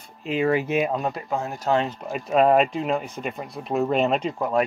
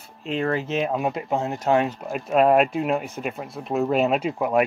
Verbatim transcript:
era yet. I'm a bit behind the times, but I, uh, I do notice the difference of Blu-ray, and I do quite like